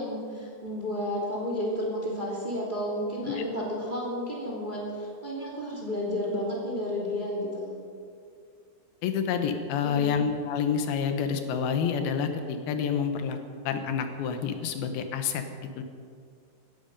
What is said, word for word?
yang membuat kamu jadi termotivasi atau mungkin ada satu hal mungkin yang membuat, "Oh ini aku harus belajar banget nih dari dia," gitu? Itu tadi, eee, yang Mhm. paling saya garis bawahi adalah ketika dia memperlakukan anak buahnya itu sebagai aset gitu.